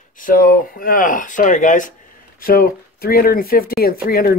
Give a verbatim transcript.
So, uh, sorry guys. So three hundred fifty and three hundred